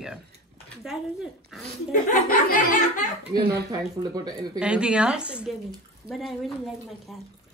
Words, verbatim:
Yeah. That is it. You're not thankful about anything. Anything else? else? But I really like my cat.